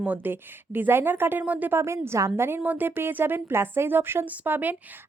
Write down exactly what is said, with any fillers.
মধ্যে ডিজাইনার কাটের মধ্যে পাবেন, জামদানির মধ্যে পেয়ে যাবেন, প্লাস সাইজ অপশনস পাবেন।